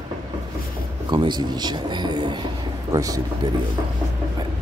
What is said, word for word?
come si dice, eh, questo è il periodo.